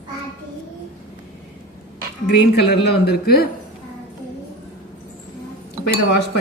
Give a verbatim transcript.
Green கலர்ல வந்திருக்கு. இப்போ இதை வாஷ்